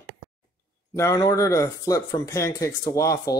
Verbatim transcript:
Now in order to flip from pancakes to waffles,